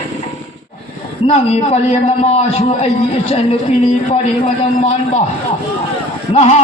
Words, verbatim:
Nangi paliyang namasyo ay isan lupini pa rin madang manba.